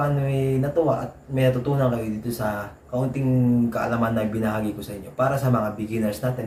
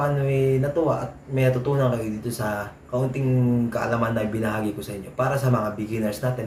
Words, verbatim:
Ano eh, natuwa at may natutunan kayo dito sa kaunting kaalaman na binahagi ko sa inyo para sa mga beginners natin.